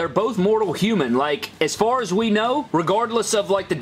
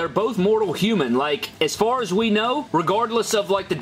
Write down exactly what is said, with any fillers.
They're both mortal human. Like, as far as we know, regardless of like the